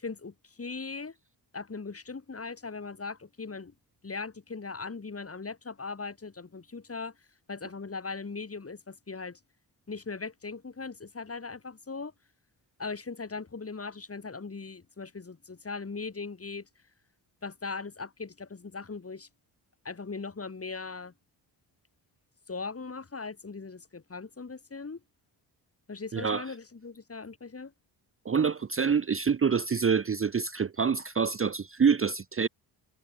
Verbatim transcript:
finde es okay, ab einem bestimmten Alter, wenn man sagt, okay, man lernt die Kinder an, wie man am Laptop arbeitet, am Computer, weil es einfach mittlerweile ein Medium ist, was wir halt nicht mehr wegdenken können. Es ist halt leider einfach so. Aber ich finde es halt dann problematisch, wenn es halt um die zum Beispiel so soziale Medien geht, was da alles abgeht. Ich glaube, das sind Sachen, wo ich einfach mir nochmal mehr Sorgen mache, als um diese Diskrepanz so ein bisschen. Verstehst du, was ja. ich meine, welchen Punkt ich da anspreche? hundert Prozent. Ich finde nur, dass diese, diese Diskrepanz quasi dazu führt, dass die